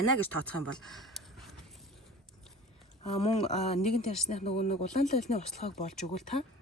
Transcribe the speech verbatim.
байна гэж тооцох юм бол а мөн нэгэн тарьсных нөгөө нэг улаан талны услахыг болж өгвөл та